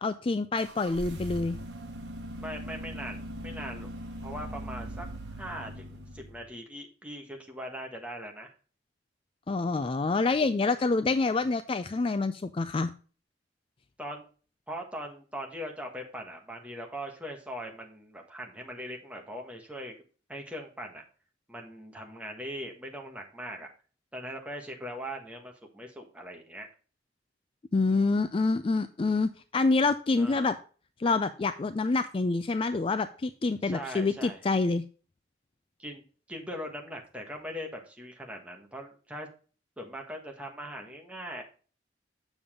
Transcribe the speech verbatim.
เอาทิ้งไปปล่อยลืมไปเลยไม่ไม่ไม่นานไม่นานหรอกเพราะว่าประมาณสักห้าถึงสิบนาทีพี่พี่ก็คิดว่าน่าจะได้แล้วนะอ๋อแล้วอย่างเงี้ยเราจะรู้ได้ไงว่าเนื้อไก่ข้างในมันสุกอะคะตอนเพราะตอนตอนที่เราจะเอาไปปั่นอ่ะบางทีเราก็ช่วยซอยมันแบบหั่นให้มันเล็กๆหน่อยเพราะว่ามันจะช่วยให้เครื่องปั่นอ่ะมันทำงานได้ไม่ต้องหนักมากอ่ะตอนนั้นเราก็ได้เช็คแล้วว่าเนื้อมันสุกไม่สุกอะไรอย่างเงี้ยอืมอืมอืมอืมอันนี้เรากินเพื่อแบบเราแบบอยากลดน้ำหนักอย่างนี้ใช่ไหมหรือว่าแบบพี่กินเป็นแบบใช่ชีวิตจิใช่ตใจเลยกินกินเพื่อลดน้ำหนักแต่ก็ไม่ได้แบบชีวิตขนาดนั้นเพราะถ้าส่วนมากก็จะทำอาหารง่าย